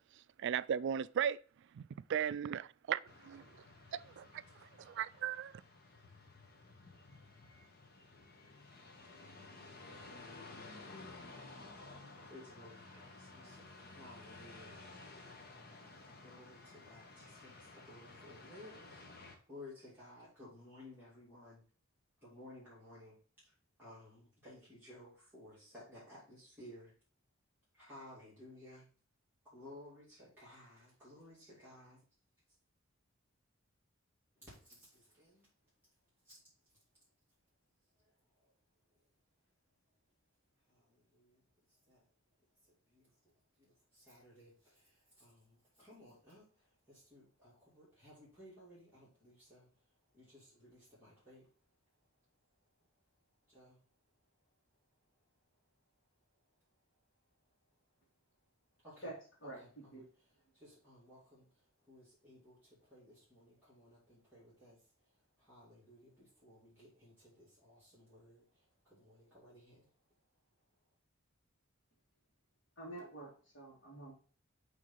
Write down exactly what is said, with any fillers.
And after everyone has prayed, then... Oh. Glory to God. Good morning, everyone. Good morning, good morning. Um, thank you, Joe, for setting the atmosphere. Hallelujah. Glory to God. Glory to God. Hallelujah. It's that. It's a beautiful, beautiful Saturday. Um, come on, huh? Let's do a corporate. Have we prayed already? I don't believe so. You just released the mic, right? Joe? Okay. That's correct. Okay. Um, just um, welcome who is able to pray this morning. Come on up and pray with us. Hallelujah. Before we get into this awesome word. Good morning. Go right ahead. I'm at work, so I'm home.